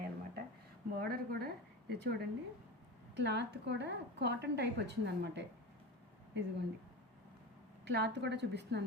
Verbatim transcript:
అనమాట. బార్డర్ కూడా ఇది చూడండి, క్లాత్ కూడా కాటన్ టైప్ వచ్చిందనమాట. ఇదిగోండి క్లాత్ కూడా చూపిస్తున్నాను.